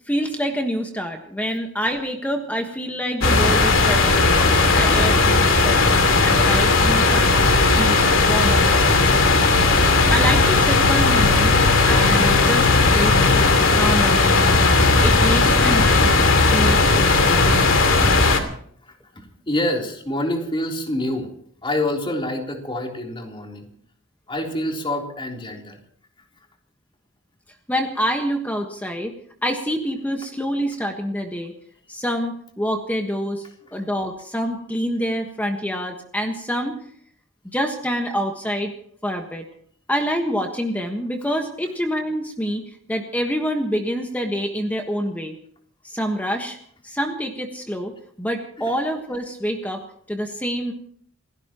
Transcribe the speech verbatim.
feels like a new start. When I wake up, I feel like the world is starting again. The air feels fresher, and the light inside feels warmer than before. I like to sit for a moment and just breathe calm energy. It makes my mind feel peaceful. Yes, morning feels new. I also like the quiet in the morning. I feel soft and gentle. When I look outside, I see people slowly starting their day. Some walk their doors or dogs, some clean their front yards, and some just stand outside for a bit. I like watching them because it reminds me that everyone begins their day in their own way. Some rush, some take it slow, but all of us wake up to the same